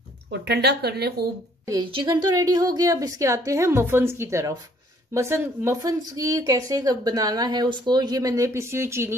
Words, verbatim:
और ठंडा कर ले खूब। चिकन तो रेडी हो गया। अब इसके आते हैं मफन्स की तरफ। मसन मफन्स की कैसे बनाना है उसको, ये मैंने पिसी हुई चीनी